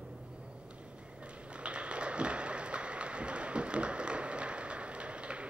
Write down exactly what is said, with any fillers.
(no speech)